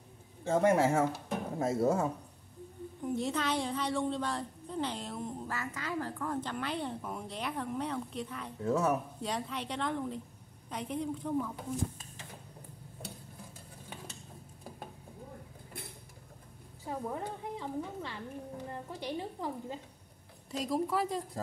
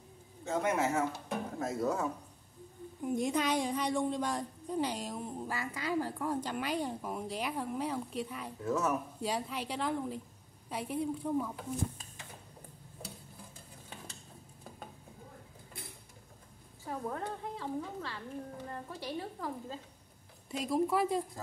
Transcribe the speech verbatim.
Có mấy này không? Cái này rửa không? Vậy thay rồi thay luôn đi ba ơi. Cái này ba cái mà có một trăm mấy rồi, còn rẻ hơn mấy ông kia thay. Rửa không? Dạ thay cái đó luôn đi. Đây cái số một luôn. Sao bữa đó thấy ông nó làm có chảy nước không chị ba? Thì cũng có chứ.